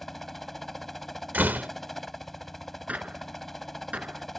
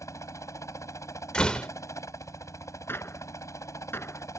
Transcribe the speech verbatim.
(no speech)